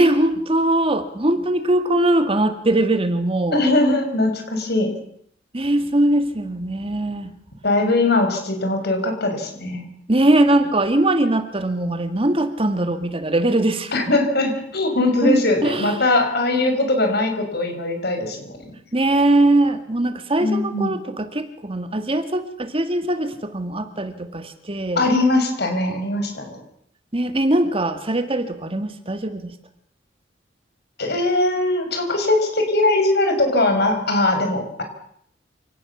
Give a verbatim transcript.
え、本当、本当に空港なのかなってレベルのも懐かしい。う、えーそうですよね。だいぶ今落ち着いてもっとよかったですね。ねえ、なんか今になったらもうあれ何だったんだろうみたいなレベルですよね。本当ですよね。また、ああいうことがないことを祈りたいですね。ねえ、もうなんか最う初の頃とん。か結構あのアジア差、アジア人差別とかもあったりとかして、ありましたね、ありましたね。ねえ、なんかされたりとかありました？大丈夫でした？えー、直接的ないじわるとかはな、ああ、でも、